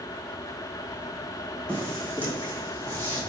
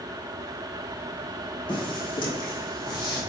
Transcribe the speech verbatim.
(no speech)